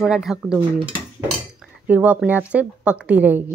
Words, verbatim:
थोड़ा ढक दूंगी, फिर वो अपने आप से पकती रहेगी।